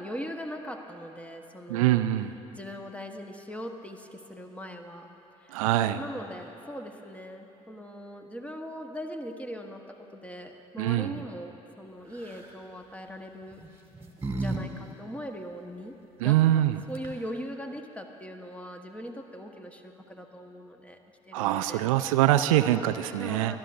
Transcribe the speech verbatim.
余裕がなかったので、そうんうのん。自分を大事にしようって意識する前は。はい。なので、そうですね、この自分を大事にできるようになったことで、うんう周りにん。もそのいい影響を与えられるんじゃないかって思えるようにうーなった、そん。ういう余裕ができたっていうのは自分にとって大きな収穫だと思うので、生きてるああ、それ上で。は素晴らしい変化ですはい。ね。